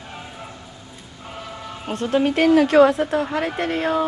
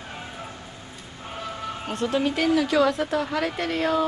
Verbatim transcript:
お外見てんの？今日は外は晴れてるよ。